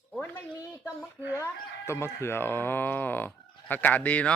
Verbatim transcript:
โอ้ยไม่มีต้มมะเขือต้มมะเขืออ๋ออากาศดีเนาะ